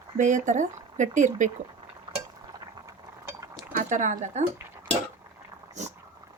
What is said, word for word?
ಬೇಯೋ ಥರ ಗಟ್ಟಿ ಇರಬೇಕು. ಆ ಥರ ಆದಾಗ